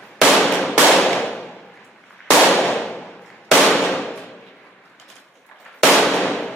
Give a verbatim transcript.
(no speech)